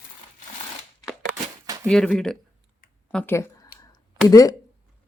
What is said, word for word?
ഈ ഒരു വീട്. ഓക്കെ, ഇത്